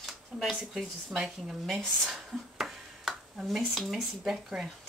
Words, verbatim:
I'm basically just making a mess, a messy, messy background.